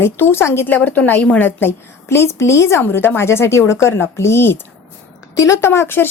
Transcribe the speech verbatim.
आणि तू सांगितल्यावर तो नाही म्हणत नाही. प्लीज प्लीज अमृता माझ्यासाठी एवढं कर ना प्लीज. तिलोत्तमा अक्षरशः